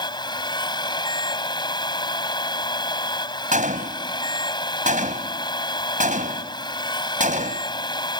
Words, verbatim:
(no speech)